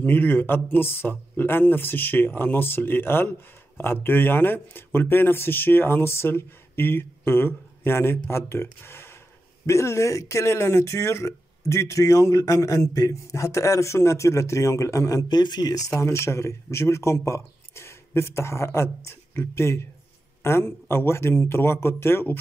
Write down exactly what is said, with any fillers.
ميليو قد نصها، الان نفس الشيء على نص الاي ال على دو يعني، والبي نفس الشيء على نص الاي او يعني على دو. بيقول لي quelle est la nature du triangle ام ان بي. حتى اعرف شو الناتير للتريانجل ام ان بي في استعمل شغله، بجيب الكومبا بفتح عقد البي ام او وحده من تروا كوتي